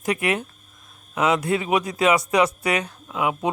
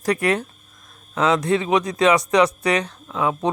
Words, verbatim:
থেকে ধীর গতিতে আস্তে আস্তে